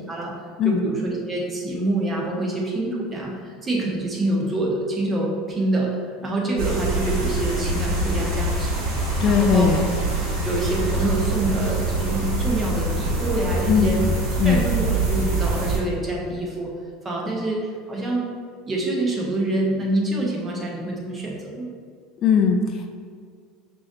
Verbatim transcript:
它了。就比如说一些积木呀，包括一些拼图呀，这可能是亲友做的、亲友拼的，然后这个的话就会有一些情感附加价值，然后对。有一些朋友送的这种重要的礼物呀，这些虽然说是我是不知道，而且有点占衣服房，但是好像也是有点舍不得扔。那你这种情况下，你会怎么选择呢？嗯，